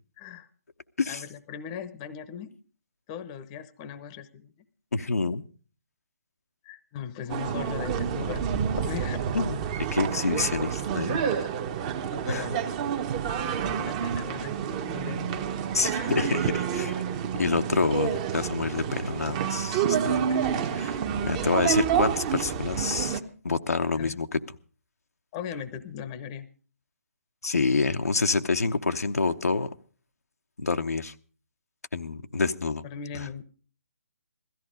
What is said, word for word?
A ver, la primera es bañarme todos los días con aguas residuales. Ujú. No, pues mejor lo del anticonceptivo. Y qué exhibicionista, ¿eh? Pero también la otra incluye Sí. Y el otro te vas a morir de pena, nada más. Este, mira, te voy a decir cuántas personas votaron lo mismo que tú. obviamente la mayoría. Sí, eh, un sesenta y cinco por ciento votó dormir en desnudo. Dormir en un